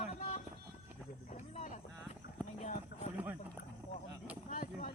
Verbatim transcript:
Kami lalat. Nangyari po.